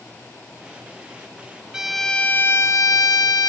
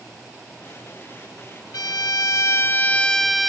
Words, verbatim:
(no speech)